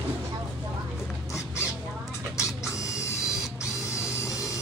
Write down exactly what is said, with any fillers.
(no speech)